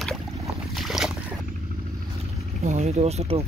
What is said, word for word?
Oh, itu was tutup.